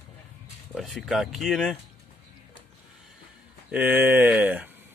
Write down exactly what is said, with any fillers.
Vai ficar aqui, né? É...